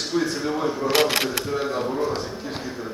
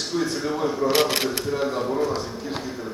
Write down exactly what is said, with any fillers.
Цільової програми «Територіальна оборона Сіньківської території».